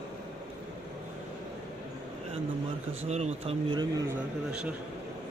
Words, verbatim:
Bende markası var ama tam göremiyoruz arkadaşlar.